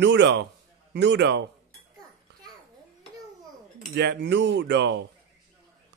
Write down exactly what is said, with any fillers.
Noodle. Noodle. Yeah, noodle.